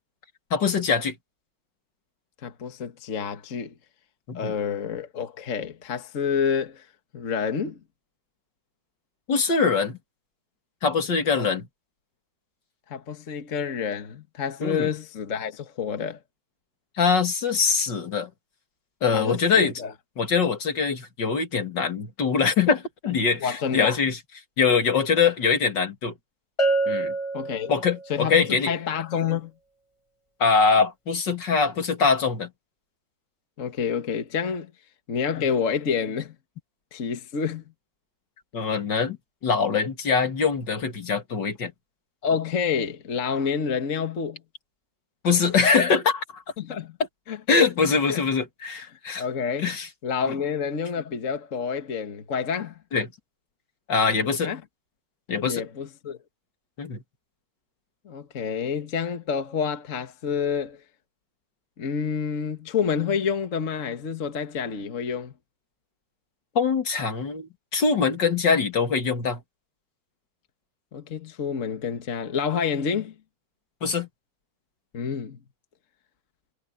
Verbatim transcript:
它不是家具。它不是家具。嗯哼。呃，OK，它是人。不是人，它不是一个哦，人。它不是一个人，它是嗯哼。死的还是活的？它是死的。呃，我它是觉得你，死的。我觉得我这个有一点难度了。你哇，真的啊你要去有有，我觉得有一点难度。嗯，我？OK，可所以它我可以给你。不是太大众吗啊、不是它不是大众的。？OK OK，这样你要给我一点提示。可能老人家用的会比较多一点。OK，老年人尿布。不是。不是不是不是。OK，老年人用的比较多一点，拐杖对。啊、也不是啊，也也不是。不是。嗯，OK，这样的话，它是嗯，出门会用的吗？还是说在家里会用通常出门跟家里都会用到。？OK，出门跟家，老花眼镜。不是。嗯